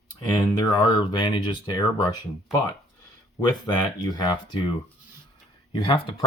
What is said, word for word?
And there are advantages to airbrushing, but with that you have to you have to